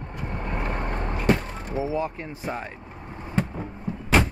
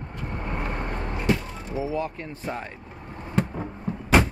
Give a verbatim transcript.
We'll walk inside.